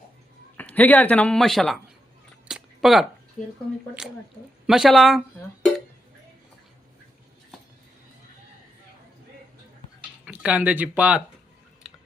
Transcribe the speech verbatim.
हे घ्या अर्चना मसाला पगार मसाला कांद्याची पात